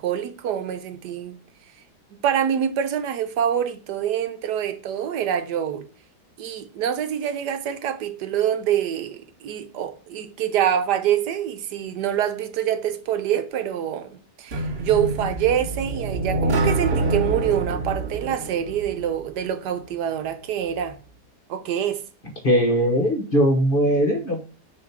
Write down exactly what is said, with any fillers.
cólico, me sentí... Para mí mi personaje favorito dentro de todo era Joel. Y no sé si ya llegaste al capítulo donde... Y, o- y que ya fallece, y si no lo has visto ya te spoileé, pero Joe fallece y ahí ya como que sentí que murió una parte de la serie de lo, de lo cautivadora que era, o que es. ¿Qué? ¿Yo muere? No.